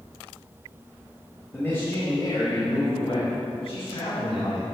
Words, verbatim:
The Miss Jane Airy moved away. She's traveling now.